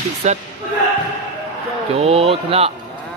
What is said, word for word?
Vincent. Cho Thân Nợ.